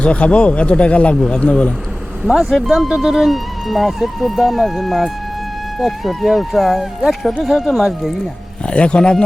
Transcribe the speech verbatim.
খাবো এত টাকা লাগবো আপনি বলেন? মাছের দাম তো ধরুন মাছের তো দাম আছে, মাছ একশো টাকা একশো টাকা ছাড়া তো মাছ দেই না এখন। আপনি